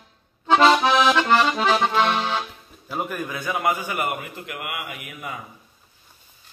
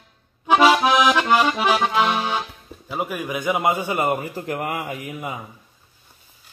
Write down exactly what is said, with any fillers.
Ya lo que diferencia nada más es el adornito que va ahí en la,